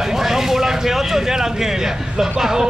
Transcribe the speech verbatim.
我冇人客，我做这人客，六百好。